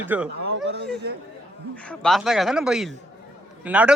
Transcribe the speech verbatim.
बासला घ्यायचा ना बैल नाव